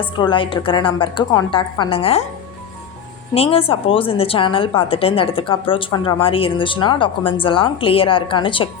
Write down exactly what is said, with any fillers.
Scroll ஆகிட்டு இருக்கிற நம்பருக்கு காண்டாக்ட் பண்ணுங்கள். நீங்கள் சப்போஸ் இந்த சேனல் பார்த்துட்டு இந்த இடத்துக்கு அப்ரோச் பண்ணுற மாதிரி இருந்துச்சுன்னா டாக்குமெண்ட்ஸ் எல்லாம் கிளியராக இருக்கான்னு செக்